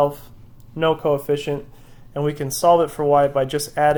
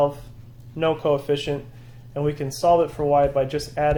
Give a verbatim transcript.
no coefficient, and we can solve it for y by just adding